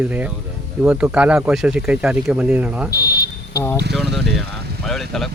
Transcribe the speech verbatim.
ಇವತ್ತು ಕಾಲ ಕೋಶಿಸಿ ಕೈ ತಾರೀಕೆ ಬಂದಿದ್ದೀನಣ್ಣ.